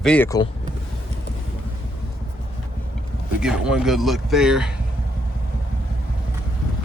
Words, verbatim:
vehicle. To give it one good look there.